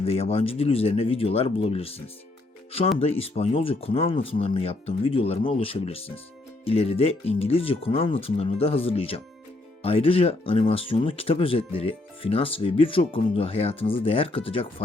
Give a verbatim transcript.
ve yabancı dil üzerine videolar bulabilirsiniz. Şu anda İspanyolca konu anlatımlarını yaptığım videolarıma ulaşabilirsiniz. İleride İngilizce konu anlatımlarını da hazırlayacağım. Ayrıca animasyonlu kitap özetleri, finans ve birçok konuda hayatınıza değer katacak